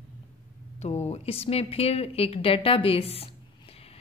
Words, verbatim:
तो इसमें फिर एक डेटाबेस